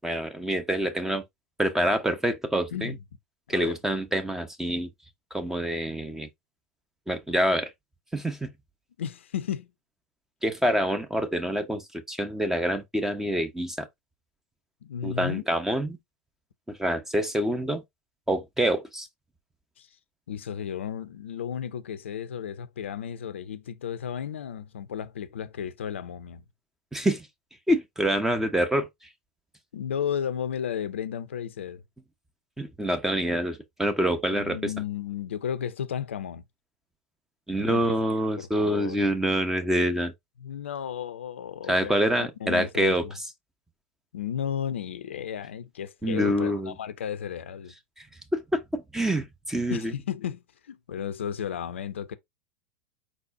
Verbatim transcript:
Bueno, mire, entonces le tengo una preparada perfecto para usted, que le gustan temas así como de... Bueno, ya va a ver. ¿Qué faraón ordenó la construcción de la Gran Pirámide de Giza? Ujú. ¿Tutankamón, Ramsés segundo o Keops? Uy, socio, yo no- lo único que sé sobre esas pirámides, sobre Egipto y toda esa vaina son por las películas que he visto de la momia. Pero no es de terror. No, la momia, la de Brendan Fraser. No tengo ni idea. socio. Bueno, pero ¿cuál es la respuesta? Mm, yo creo que es Tutankamón. No, por favor. socio, no, no es de ella. No. ¿Sabe cuál era? Era Ese- Keops. No, ni idea. Ay, ¿qué es que una No. marca de cereal? Sí, sí, sí. Bueno, socio, lamento que